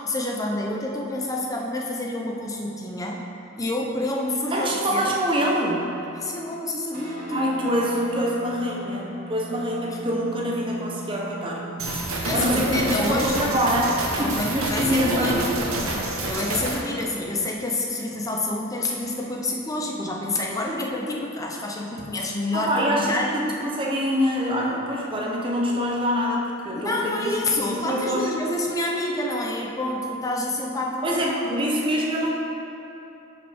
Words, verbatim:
Ou seja, Wanda, eu tentou pensar se dá primeiro fazer uma consultinha e eu para ele me fornecer. Antes de falares com ele? Você não, não sei saber. Ai, tu és, tu és uma rainha. Tu és uma rainha porque eu nunca na vida consegui aguentar. Mas eu hoje agora. Eu ainda sei assim, eu sei que esse Serviço Nacional de Saúde tem um serviço de apoio psicológico. Eu já pensei, agora ninguém para ti, porque acho que faz sentido que conheces melhor. Ah, eu acho que tu conseguem. Ah, pois agora eu não te estou a ajudar nada. Porque não, não é isso. Claro que ajudas, mas és minha amiga, não é? Pronto, estás a ser um bocado. Pois é, por isso mesmo eu não.